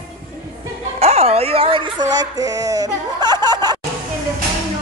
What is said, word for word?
Oh, you already selected.